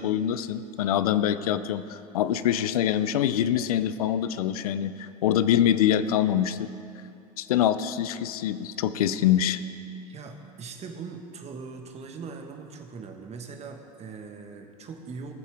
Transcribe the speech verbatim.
oyundasın. Hani adam belki atıyorum altmış beş yaşına gelmiş ama yirmi senedir falan orada çalışıyor. Yani orada bilmediği yer kalmamıştır. Cidden alt üst ilişkisi çok keskinmiş. Ya işte bu to- tonajını ayarlamak çok önemli. Mesela eee, çok iyi